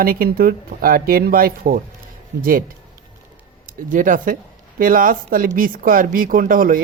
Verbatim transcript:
মানে কিন্তু ten by four Z Z আছে প্লাস তাহলে বি স্কোয়ার বি কোনটা হলো